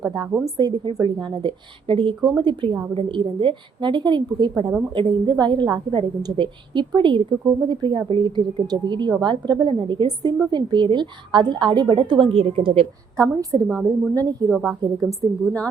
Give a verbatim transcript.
இருப்பதாகவும் செய்திகள் வெளியானது. நடிகை கோமதி பிரியாவுடன் இருந்து நடிகரின் புகைப்படமும் இணைந்து வைரலாகி வருகின்றது. இப்படி இருக்க கோமதி பிரியா வெளியிட்டிருக்கின்ற வீடியோவால் பிரபல நடிகர் சிம்புவின் பேரில் அதில் அடிபட துவங்கி இருக்கின்றது. தமிழ் சினிமாவில் முன்னணி ஹீரோவாக இருக்கும் சிம்பு